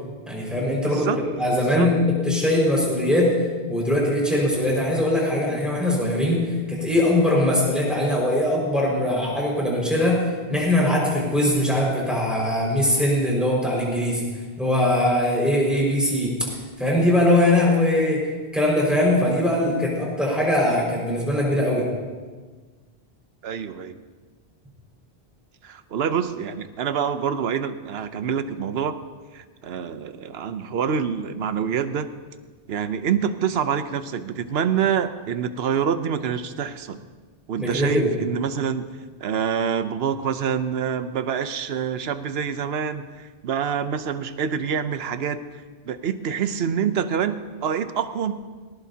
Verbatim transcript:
يعني فاهم انت برضو بالظبط بتبقى بالظبط. زمان كنت شايل مسؤوليات، ودلوقتي بقيت شايل مسؤوليات. انا عايز اقول لك حاجه، احنا واحنا صغيرين كانت ايه اكبر مسؤوليات علينا، او ايه اكبر حاجه كنا بنشيلها؟ ان احنا نعدي في الكويز مش عارف بتاع ميس هند اللي هو بتاع الانجليزي، اللي هو ايه اي بي سي، فاهم؟ دي بقى اللي هو يا لهوي الكلام ده، فاهم؟ فدي بقى كانت اكتر حاجه كانت بالنسبه لنا كبيره قوي. ايوه ايوه. والله بص، يعني انا بقى برضو بعيدا هكمل لك الموضوع آه، عن حوار المعنويات ده. يعني انت بتصعب عليك نفسك، بتتمنى ان التغيرات دي ما كانتش تحصل، ده وانت كده شايف كده. ان مثلا آه، باباك مثلا آه، ما بقاش شاب زي زمان، بقى مثلا مش قادر يعمل حاجات، بقيت تحس ان انت كمان بقيت اقوى